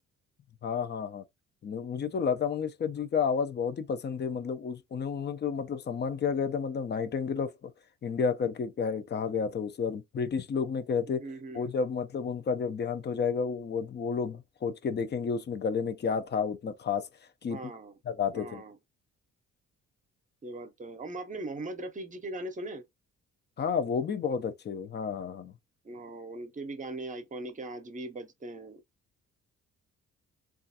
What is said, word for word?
हाँ हाँ हाँ। न- मुझे तो लता मंगेशकर जी का आवाज बहुत ही पसंद है। मतलब उस उन्हें उन्हें तो मतलब सम्मान किया गया था, मतलब नाइटिंगेल ऑफ इंडिया करके कह, कहा गया था उसे। और ब्रिटिश लोग ने कहते, हम्म वो हम्म जब मतलब उनका जब देहांत हो जाएगा, वो वो लोग खोज के देखेंगे उसमें गले में क्या था उतना खास कि इतना हाँ अच्छा गाते थे। हाँ, ये बात तो है। और आपने मोहम्मद रफीक जी के गाने सुने? हाँ वो भी बहुत अच्छे हैं। हाँ हाँ हाँ। हाँ, उनके भी गाने आइकॉनिक हैं, आज भी बजते हैं।